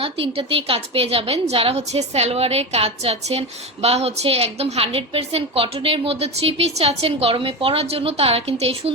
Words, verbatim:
তিনটাতেই কাজ পেয়ে যাবেন। যারা হচ্ছে সালোয়ারে কাজ চাচ্ছেন বা হচ্ছে একদম হান্ড্রেড পার্সেন্ট কটনের মধ্যে থ্রি পিস চাচ্ছেন গরমে পরার জন্য, তারা কিন্তু এই